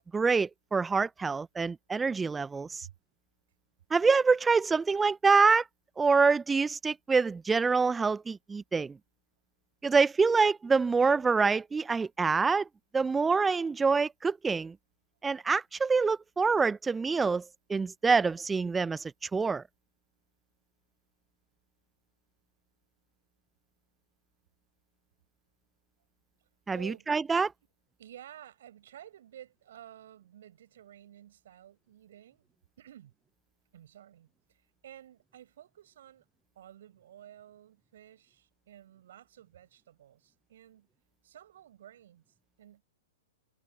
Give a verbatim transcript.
great for heart health and energy levels. Have you ever tried something like that? Or do you stick with general healthy eating? Because I feel like the more variety I add, the more I enjoy cooking and actually look forward to meals instead of seeing them as a chore. Have you tried that? Yeah, I've tried a bit of Mediterranean style eating. I'm sorry. And I focus on olive oil, fish, and lots of vegetables, and some whole grains. And